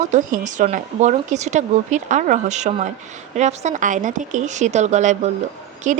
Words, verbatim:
মতো হিংস্র নয়, বরং কিছুটা গভীর আর রহস্যময়। রাফসান আয়না থেকেই শীতল গলায় বলল, কি